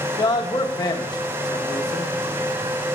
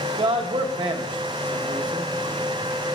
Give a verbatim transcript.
God, we're famished.